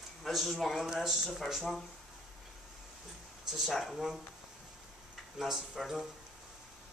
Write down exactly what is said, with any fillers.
This is one of them. This is the first one. It's the second one. And that's the third one.